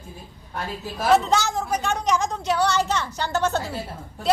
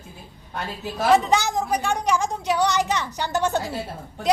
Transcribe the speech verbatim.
आणि ते दहा हजार रुपये काढून घ्या ना तुमचे. हो ऐका, शांत बसा तुम्ही.